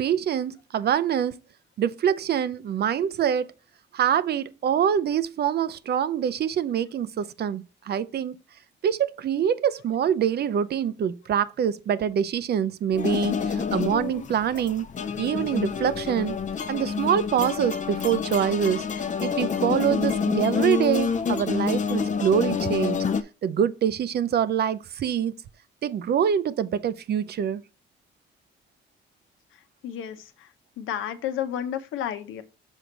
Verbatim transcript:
patience, awareness, reflection, mindset, habit, all these form of strong decision making system. I think we should create a small daily routine to practice better decisions, maybe a morning planning, evening reflection, and the small pauses before choices. If we follow this every day, our life will slowly change. The good decisions are like seeds, they grow into the better future. Yes, that is a wonderful idea.